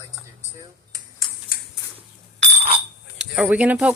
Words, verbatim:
Are we going to poke